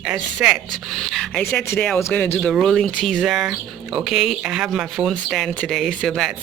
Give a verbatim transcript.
a set. I said today I was going to do the rolling teaser. Okay, I have my phone stand today, so that's